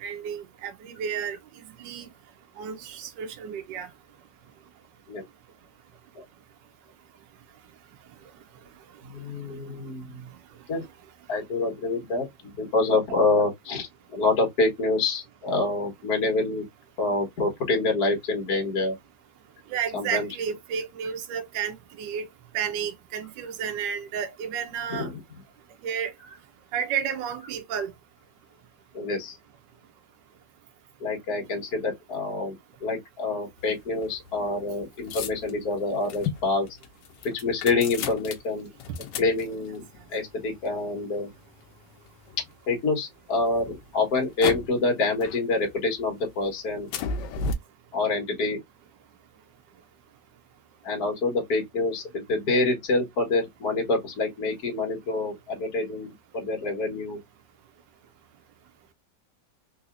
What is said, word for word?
trending everywhere easily on social media. Yeah. Mm, yes, I do agree with that because of uh, a lot of fake news. Uh, many will uh, pu- putting their lives in danger. Yeah, Sometimes, exactly. Fake news uh, can create panic, confusion, and uh, even uh, hate, hurted among people. this like I can say that uh, like uh, fake news or uh, information disorder or as false, which misleading information, claiming Yes, yes. aesthetic and uh, fake news are often aimed to the damaging the reputation of the person or entity, and also the fake news the, there itself for their money purpose, like making money through advertising for their revenue.